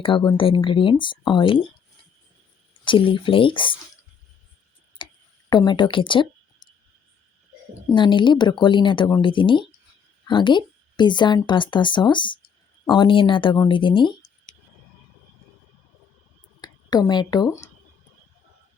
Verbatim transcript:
ಬೇಕಾಗುವಂಥ ingredients oil, chilli flakes, tomato ketchup, ನಾನಿಲ್ಲಿ ಬ್ರೊಕೋಲಿನ ತಗೊಂಡಿದ್ದೀನಿ, ಹಾಗೆ ಪಿಜ್ಜಾ ಆ್ಯಂಡ್ ಪಾಸ್ತಾ ಸಾಸ್, ಆನಿಯನ್ನ ತಗೊಂಡಿದ್ದೀನಿ, ಟೊಮೆಟೊ,